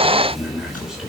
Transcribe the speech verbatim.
And then that goes to